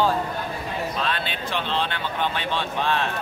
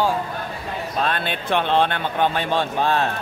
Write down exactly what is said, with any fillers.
ba net cho lo nè mặc rom mấy món ba